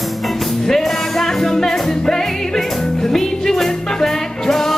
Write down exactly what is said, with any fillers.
Said I got your message, baby. To meet you with my black draw.